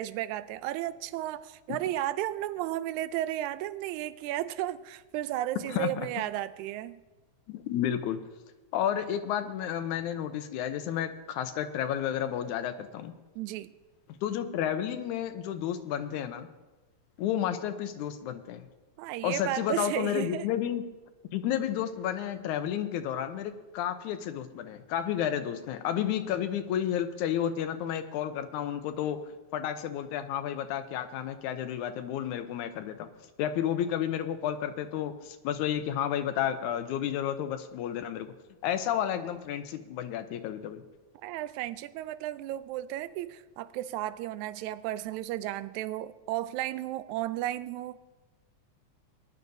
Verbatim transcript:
Flashback आते हैं, अरे अच्छा, अरे याद है हम लोग वहां मिले थे, अरे याद है हमने ये किया था। फिर सारी चीजें हमें याद आती है। बिल्कुल। और एक बात मैं, मैंने नोटिस किया है, जैसे मैं खासकर ट्रैवल वगैरह बहुत ज्यादा करता हूँ, जी। तो जो ट्रैवलिंग में जो दोस्त बनते हैं ना, वो मास्टरपीस दोस्त बनते हैं। हाँ, और ये सच्ची बात तो बताओ तो सही मेरे है। जितने भी जितने भी दोस्त बने हैं ट्रैवलिंग के दौरान, मेरे काफी अच्छे दोस्त बने हैं, काफी गहरे दोस्त हैं। अभी भी कभी भी कोई हेल्प चाहिए होती है ना, तो मैं एक कॉल करता हूँ उनको, तो फटाक से बोलते हैं हाँ भाई बता क्या काम है, क्या जरूरी बात है, बोल मेरे को, मैं कर देता हूँ। या फिर वो भी कभी मेरे को कॉल करते तो बस वही है कि हाँ भाई बता, अ, जो भी जरूरत हो बस बोल देना मेरे को। ऐसा वाला एकदम फ्रेंडशिप बन जाती है कभी कभी। हाँ यार, फ्रेंडशिप में मतलब लोग बोलते हैं कि आपके साथ ही होना चाहिए, आप पर्सनली उसे जानते हो, ऑफलाइन हो ऑनलाइन हो।